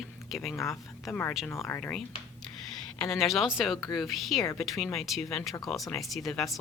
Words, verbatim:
giving off the marginal artery. And then there's also a groove here between my two ventricles, and I see the vessel